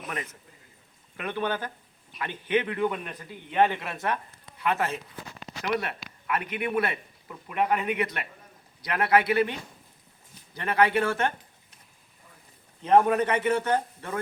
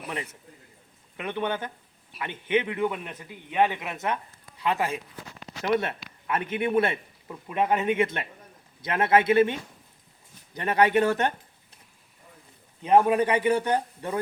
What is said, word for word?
म्हणायचं. कळलं तुम्हाला आता? आणि हे व्हिडिओ बनवण्यासाठी या लेकरांचा हात आहे, समजलं? आणखीनही मुलं आहेत, पण पुढाकार ह्याने घेतलाय. ज्यांना काय केलं मी ज्यांना काय केलं होतं, या मुलाने काय केलं होतं, दररोज